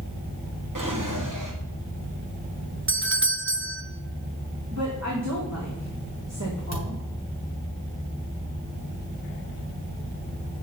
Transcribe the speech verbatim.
But I don't like, said Paul.